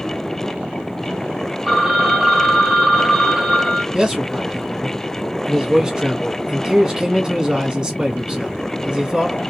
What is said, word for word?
Yes, replied Duncan, and his voice trembled, and tears came into his eyes in spite of himself, as he thought